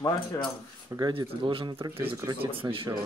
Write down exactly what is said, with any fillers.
Мафия. Погоди, ты должен на тройке закрутить сначала.